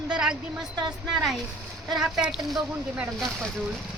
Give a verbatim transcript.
सुंदर अगदी मस्त असणार आहे. तर हा पॅटर्न बघून घे मॅडम, दाखवा जवळ.